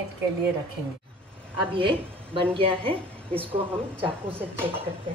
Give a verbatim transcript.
के लिए रखेंगे। अब ये बन गया है, इसको हम चाकू से चेक करते हैं।